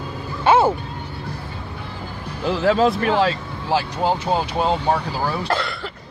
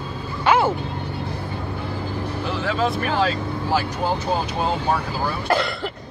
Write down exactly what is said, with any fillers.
Oh. Oh, that must be like like twelve, twelve, twelve, mark of the rose.